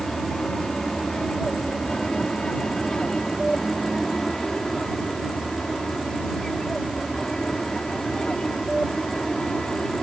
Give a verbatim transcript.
(no speech)